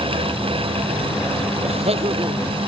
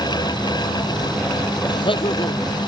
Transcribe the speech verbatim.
(no speech)